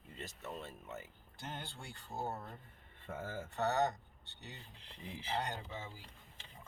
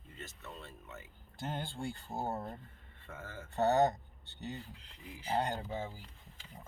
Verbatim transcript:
You just throwing like. Damn, it's week four already. Five. Five. Excuse me. Sheesh. I had a bad week.